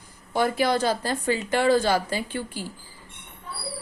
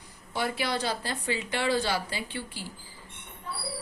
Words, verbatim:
और क्या हो जाते हैं, फिल्टर्ड हो जाते हैं, क्योंकि